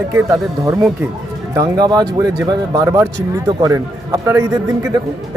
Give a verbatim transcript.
তাদের ধর্মকে দাঙ্গাবাজ বলে যেভাবে বারবার চিহ্নিত করেন, আপনারা ঈদের দিনকে দেখুন।